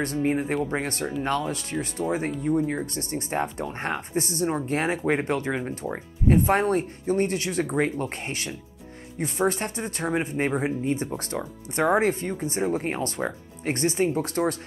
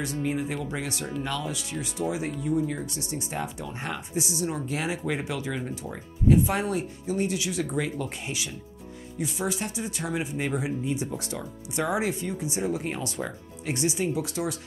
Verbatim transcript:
doesn't mean that they will bring a certain knowledge to your store that you and your existing staff don't have. This is an organic way to build your inventory. And finally, you'll need to choose a great location. You first have to determine if a neighborhood needs a bookstore. If there are already a few, consider looking elsewhere. Existing bookstores